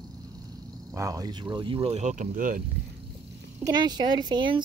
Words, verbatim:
Wow, he's really, you really hooked him good. Can I show the fans?